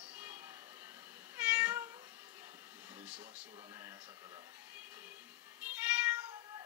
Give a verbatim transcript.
忙しそうだね、朝から。